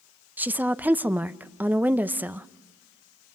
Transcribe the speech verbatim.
She saw a pencil mark on a windowsill.